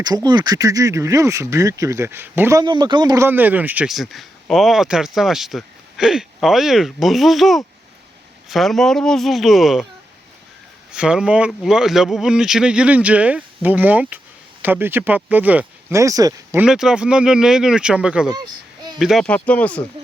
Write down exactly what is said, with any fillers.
Çok ürkütücüydü biliyor musun? Büyüktü bir de. Buradan dön bakalım, buradan neye dönüşeceksin? Aa, tersten açtı. Hey, hayır, bozuldu. Fermuarı bozuldu. Fermuar lavabonun içine girince bu mont tabii ki patladı. Neyse, bunun etrafından dön, neye dönüşeceğim bakalım. Bir daha patlamasın.